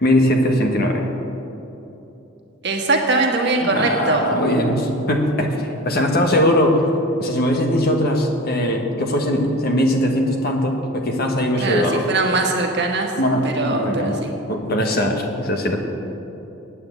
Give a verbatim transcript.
mil ciento ochenta y nueve. Exactamente, muy bien, correcto. Muy bien. O sea, no estaba seguro. O sea, si me hubiesen dicho otras eh, que fuesen en mil setecientos tanto, pues quizás ahí me hubiese Claro, si fueran más cercanas, bueno, pero, pero sí. Pero esa, esa sí.